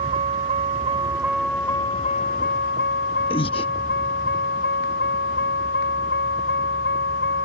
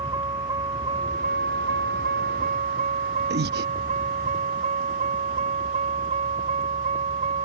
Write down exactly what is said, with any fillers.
(no speech)